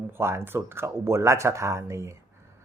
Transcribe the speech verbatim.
ขวานสุดก็อุบลราชธานี